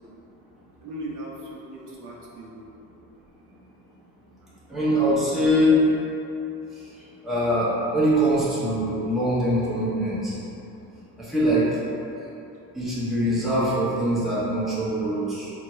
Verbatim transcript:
Ruling out your towards you. I mean, I would say uh, when it comes to long-term commitment, I feel like it should be reserved for things that nurture growth